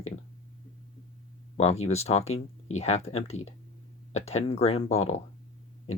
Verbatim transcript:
While he was talking, he half-emptied a ten-gram bottle